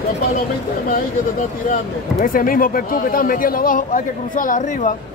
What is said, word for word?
Capaz lo viste ahí que te está tirando. Con ese mismo percú que están metiendo abajo hay que cruzarla arriba.